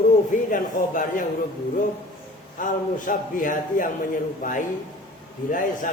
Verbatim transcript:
hurufi dan khobarnya huruf-huruf al-musabbihati yang menyerupai bila